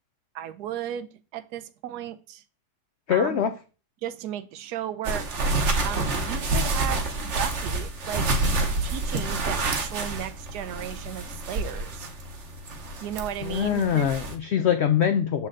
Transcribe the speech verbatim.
I would at this point. Fair um, enough. Just to make the show work. Um, you could have Buffy, like, teaching the actual next generation of Slayers. You know what I mean? Yeah, she's like a mentor.